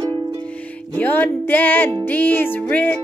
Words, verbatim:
Your daddy's rich.